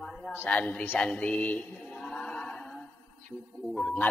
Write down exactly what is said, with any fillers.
Santri-santri syukur